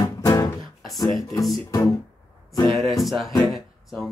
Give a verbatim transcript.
Acerta esse tom, zero essa ré.